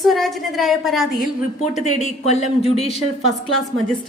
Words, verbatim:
സ്വരാജിനെതിരായ പരാതിയിൽ റിപ്പോർട്ട് തേടി കൊല്ലം judicial first class magistrate